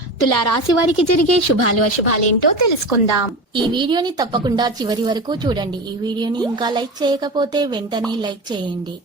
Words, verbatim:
తులా రాశి వారికి జరిగే శుభాలు అశుభాలేంటో తెలుసుకుందాం. ఈ వీడియోని తప్పకుండా చివరి వరకు చూడండి. ఈ వీడియోని ఇంకా లైక్ చేయకపోతే వెంటనే లైక్ చేయండి.